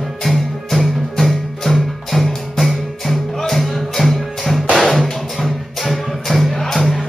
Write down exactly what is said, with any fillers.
(no speech)